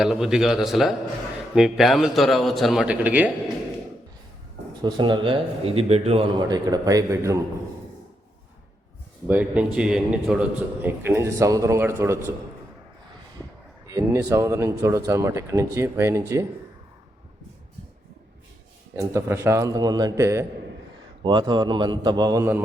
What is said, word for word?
వెళ్ళబుద్ధి కాదు అసలు. మీ ఫ్యామిలీతో రావచ్చు అనమాట ఇక్కడికి. చూస్తున్నారుగా, ఇది బెడ్రూమ్ అనమాట. ఇక్కడ పై బెడ్రూమ్. బయట నుంచి ఎన్ని చూడవచ్చు. ఇక్కడి నుంచి సముద్రం కూడా చూడవచ్చు. ఎన్ని సముద్రం నుంచి చూడవచ్చు అనమాట. ఇక్కడి నుంచి పైనుంచి ఎంత ప్రశాంతంగా ఉందంటే వాతావరణం ఎంత బాగుందన్నమాట.